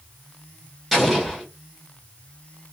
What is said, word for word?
(no speech)